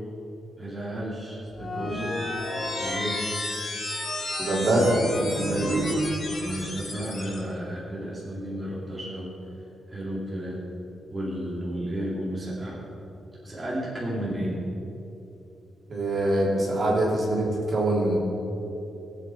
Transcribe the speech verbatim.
جمبري. جمبري. مش بصراحة ب أكلة الأسماك دي ما جربتهاش أوي. حلو الكلام. وال والإيه والمسقعة. المسقعة دي بتتكون من إيه؟ آه، المسقعة ديت يا زميلي بتتكون من